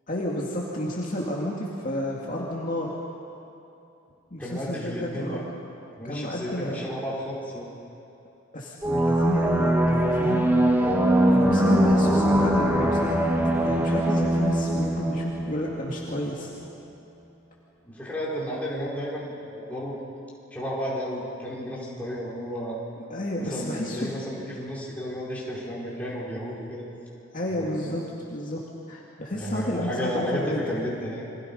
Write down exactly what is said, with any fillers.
ايوه بالظبط، مسلسل ارموتي في في ارض النار. كان المسلسل مقتل ده بجد الاتنين، اه. رائع. كمان كان الشخصيتين مش شبه مقتل. بعض خالص، اه. بس ابن الذين يعني كان فيه. انا بصراحه بحسه ساعات بيقعد يعند، يعني مش عارف ازاي في ناس ممكن بيشوفوه بيقول لك ده مش كويس. الفكرة ان عادل امام دايما ادواره شبه بعض قوي، بيتكلم بنفس الطريقة، اللي هو ايوه بس مثلا تلاقيه بحسه. مثلا بيجي في النص كده ويقعد يشتم في الامريكان واليهود وكده. ايوه بالظبط بالظبط. بحس يعني عادل امام ساعات حاجة حاجة بياخد تيبيكال جدا يعني.